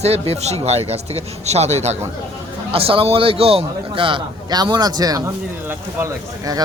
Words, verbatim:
ব্যবসায়িক ভাইয়ের কাছ থেকে, সাথেই থাকুন। আসসালামু আলাইকুম কাকা, কেমন আছেন? আলহামদুলিল্লাহ, খুব ভালো লাগছে।